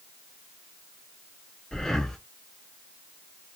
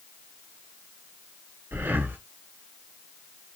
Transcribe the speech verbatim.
(no speech)